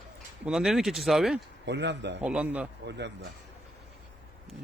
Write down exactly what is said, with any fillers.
Bunlar nerenin keçisi abi? Hollanda. Hollanda. Hollanda.